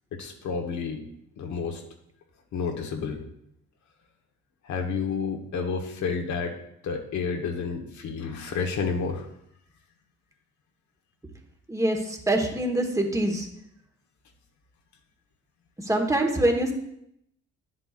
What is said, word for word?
It's probably the most noticeable. Have you ever felt that the air doesn't feel fresh anymore? Yes, especially in the cities. Sometimes when you